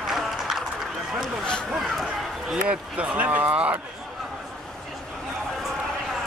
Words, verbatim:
Nie tak.